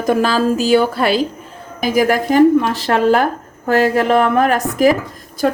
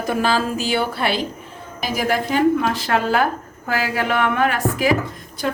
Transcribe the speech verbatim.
তো নান দিয়েও খাই। এই যে দেখেন মাশাআল্লাহ হয়ে গেল আমার আজকে ছোট